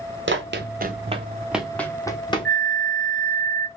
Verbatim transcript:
(no speech)